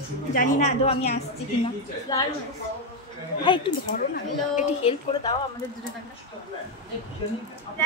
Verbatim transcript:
জানি না আদৌ আমি আসছি কিনা। ভাই একটু ধরো না, একটু হেল্প করে দাও আমাদের দুজনকে।